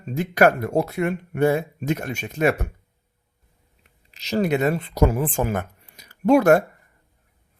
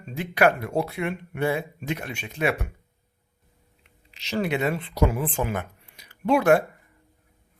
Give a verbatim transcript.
dikkatli okuyun ve dikkatli bir şekilde yapın. Şimdi gelelim konumuzun sonuna. Burada